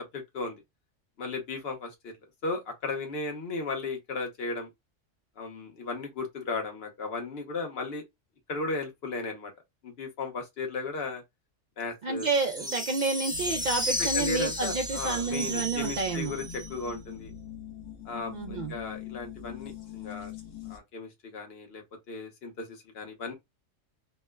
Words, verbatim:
సబ్జెక్ట్‌గా ఉంది. మళ్ళీ B Pharm first ఇయర్‌లో. సో, అక్కడ విన్నయన్నీ మళ్ళీ ఇక్కడ చేయడం. ఆహ్, ఇవన్నీ గుర్తుకు రావడం నాకు. అవన్నీ గూడా మళ్ళీ ఇక్కడ గూడా హెల్ప్‌ఫుల్ అయినాయన్నమాట. బీఫార్మ్ ఫస్ట్ ఇయర్‌లో గూడా మ్యాథ్స్ అంటే హ్మ్. సెకండ్ ఇయర్ నుంచి టాపిక్స్ అన్నీ సెకండ్ మీ ఇయర్ అంతా సబ్జెక్ట్‌కి ఆ! మెయిన్ సంబంధించినవన్నీ కెమిస్ట్రీ ఉంటాయేమో. గురించి ఎక్కువగా ఉంటుంది. ఆహ్, ఆహా! ఇంకా ఇలాంటివన్నీ ఇంగా ఆహ్, కెమిస్ట్రీ గాని, లేకపోతే సింథసిస్‌లు గాని ఇవన్నీ